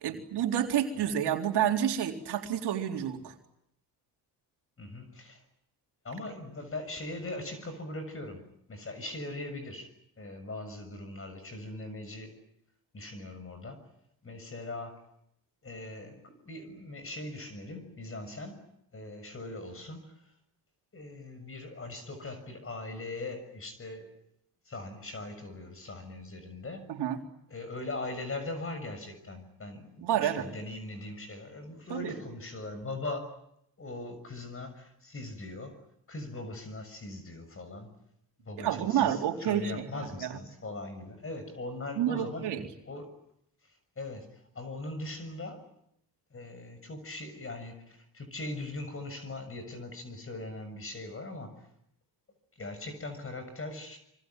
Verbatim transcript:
E, bu da tek düzey. Yani bu bence şey taklit oyunculuk. Hı hı. Ama ben şeye de açık kapı bırakıyorum. Mesela işe yarayabilir e, bazı durumlarda çözümlemeci düşünüyorum orada. Mesela e, bir şey düşünelim, mizansen e, şöyle olsun. E, bir aristokrat bir aileye işte sahne, şahit oluyoruz sahne üzerinde. Hı hı. E, öyle aileler de var gerçekten. Ben Var işte evet. deneyimlediğim şeyler. Öyle Tabii. konuşuyorlar. Baba o kızına siz diyor. Kız babasına siz diyor falan. Ya Babacım bunlar siz okey şöyle yapmaz şeyler ya. mısınız falan gibi. Evet onlar o Bunlar zaman okey. o evet ama onun dışında e, çok şey yani Türkçeyi düzgün konuşma diye tırnak içinde söylenen bir şey var ama gerçekten karakter